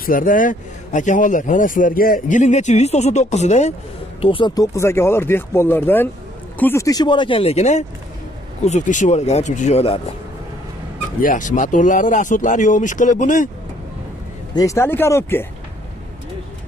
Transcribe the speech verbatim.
Sizlarda akaxonlar, mana sizlarga yilinggacha yuz to'qson to'qqiz da to'qson to'qqiz akaxonlar dehqonlardan kuzov tishi bor ekan, lekin a kuzov tishi bor ekan shuncha joylarda. Yaxshi, motorlari, rasodlari yo'mish qilib buni nechtalik korobka?